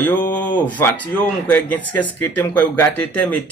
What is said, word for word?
Yo vat yo mkwe gen stress krete mkwe yo gate tem et